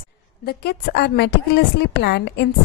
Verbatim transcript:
The kits are meticulously planned in